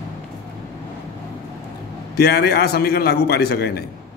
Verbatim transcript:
ત્યારે આ સમીકરણ લાગુ પાડી શકાય નહીં.